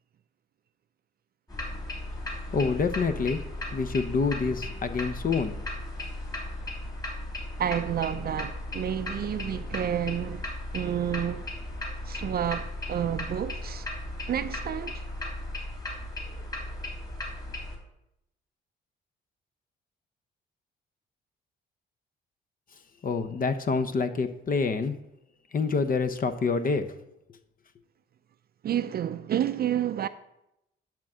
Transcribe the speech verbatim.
Oh, definitely. We should do this again soon. I'd love that. Maybe we can mm, swap uh, books next time. Oh, that sounds like a plan. Enjoy the rest of your day. You too. Thank you. Bye.